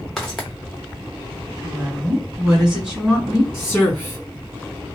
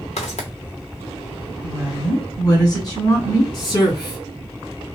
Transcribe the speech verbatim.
What is it you want me? Surf.